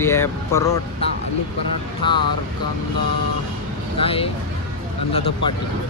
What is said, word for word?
ये परोठा, आलू पराठा और कांदा काय कांदा धपाटे.